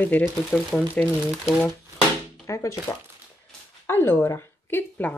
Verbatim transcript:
vedere tutto il contenuto. Eccoci qua. Allora, kit plan